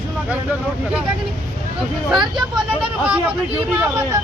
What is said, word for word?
ਠੀਕ ਹੈ ਕਿ ਨਹੀਂ? ਸਰ ਜੀ ਬੋਲਣ ਦੇ ਅਸੀਂ ਆਪਣੀ ਡਿਊਟੀ ਕਰ ਰਹੇ ਹਾਂ।